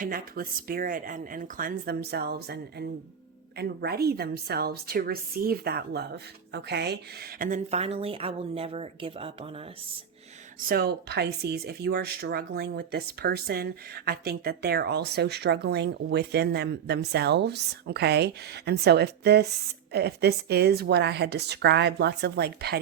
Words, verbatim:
connect with spirit and, and cleanse themselves and, and, and ready themselves to receive that love. Okay. And then finally, I will never give up on us. So Pisces, if you are struggling with this person, I think that they're also struggling within them themselves. Okay. And so if this, if this is what I had described, lots of like petty